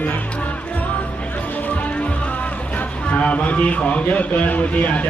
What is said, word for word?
บางทีของเยอะเกินบางทีอาจจะ